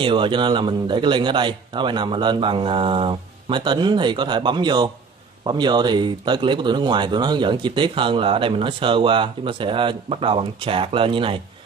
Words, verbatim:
nhiều rồi cho nên là mình để cái link ở đây đó. Bạn nào mà lên bằng uh, máy tính thì có thể bấm vô bấm vô thì tới clip của tụi nước ngoài tụi nó hướng dẫn chi tiết hơn, là ở đây mình nói sơ qua. Chúng ta sẽ bắt đầu bằng chạc lên như này.